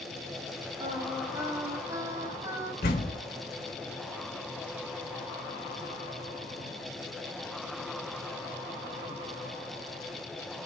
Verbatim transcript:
(no speech)